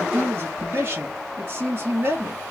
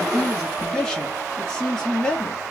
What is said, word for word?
He was a bishop, it seems he never